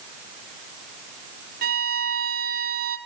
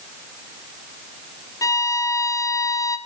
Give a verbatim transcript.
(no speech)